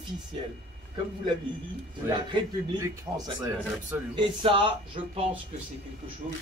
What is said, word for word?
officielle, comme vous l'aviez dit, de oui. la République française. Absolument. Et ça, je pense que c'est quelque chose